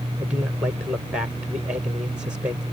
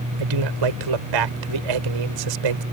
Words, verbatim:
I do not like to look back to the agony and suspense